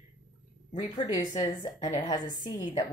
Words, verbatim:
reproduces, and it has a seed that